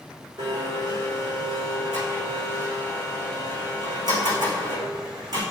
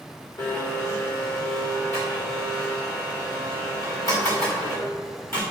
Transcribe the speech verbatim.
(no speech)